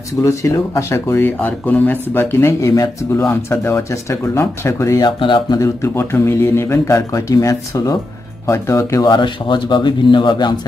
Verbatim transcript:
ম্যাথসগুলো ছিল। আশা করি আর কোনো ম্যাথস বাকি নেই। এই ম্যাথসগুলো আনসার দেওয়ার চেষ্টা করলাম। আশা করি আপনারা আপনাদের উত্তরপত্র মিলিয়ে নেবেন কার কয়টি ম্যাথস হলো। হয়তো কেউ আরো সহজভাবে ভিন্নভাবে আনসার